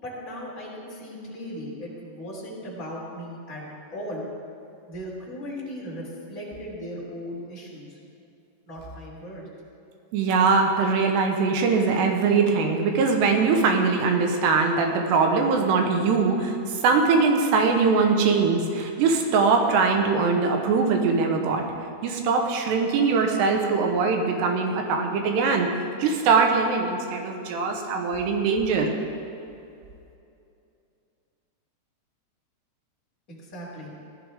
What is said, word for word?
But now I can see clearly it wasn't about me at all. Their cruelty reflected their own issues, not my worth. Yeah, the realization is everything because when you finally understand that the problem was not you, something inside you unchanged, you stop trying to earn the approval you never got. You stop shrinking yourself to avoid becoming a target again. You start living instead of just avoiding danger. Exactly.